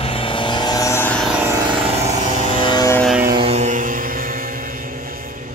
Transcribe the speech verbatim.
(no speech)